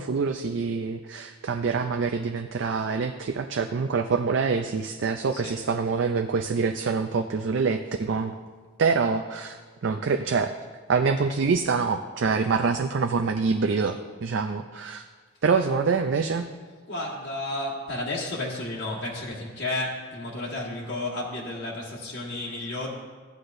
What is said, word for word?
futuro si cambierà, magari diventerà elettrica, cioè comunque la Formula E esiste, so che si stanno muovendo in questa direzione un po' più sull'elettrico, però non credo, cioè dal mio punto di vista no, cioè rimarrà sempre una forma di ibrido, diciamo. Però secondo te invece? Guarda, per adesso penso di no, penso che finché il motore termico abbia delle prestazioni migliori